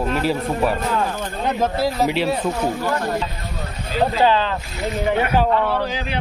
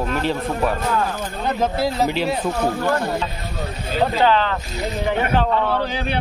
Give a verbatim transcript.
medium super medium सूकू